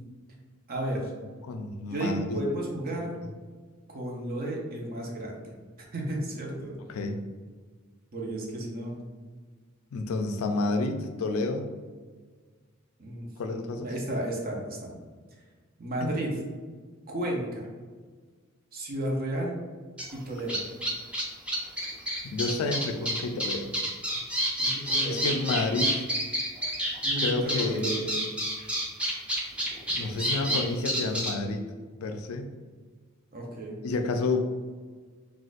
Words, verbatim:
A ver, Con yo digo, más. podemos jugar con lo de el más grande, ¿cierto? Ok. Porque es que si no, Entonces está Madrid, Toledo. mm, ¿Cuáles otras esta, opciones? esta, esta. Madrid, Cuenca, Ciudad Real y Toledo. Yo estaría entre Cuenca y Toledo. Cuenca y Es que Toledo. en Madrid Mm, creo pero ¿por qué? que, no sé si una provincia se llama Madrid per se. Ok. Y si acaso